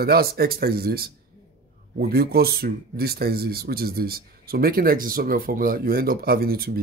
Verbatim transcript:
So that's x times this will be equals to this times this, which is this. So making x a solvable formula, you end up having it to be